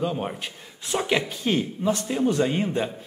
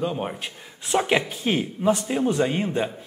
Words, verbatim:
da morte. Só que aqui nós temos ainda